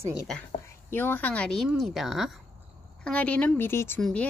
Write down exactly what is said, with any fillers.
이 항아리입니다. 항아리는 미리 준비해